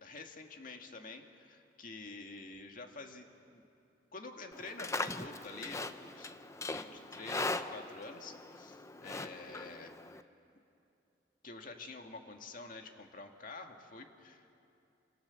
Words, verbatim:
recentemente também, que já fazia... Quando eu entrei na vida adulta ali, uns três, quatro anos, é... que eu já tinha alguma condição, né, de comprar um carro, fui